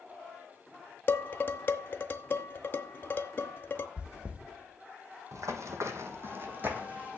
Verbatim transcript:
(no speech)